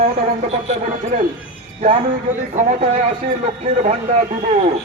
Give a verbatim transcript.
মমতা বন্দ্যোপাধ্যায় বলেছিলেন যে আমি যদি ক্ষমতায় আসি লক্ষ্মীর ভান্ডার দিব।